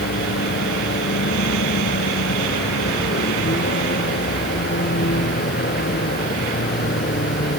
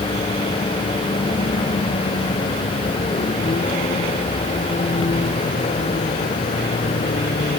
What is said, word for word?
(no speech)